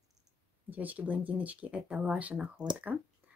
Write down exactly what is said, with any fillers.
Девочки-блондиночки, это ваша находка.